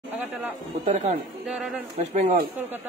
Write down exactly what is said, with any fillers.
Uttarakhand, waste Bengal, Kolkata.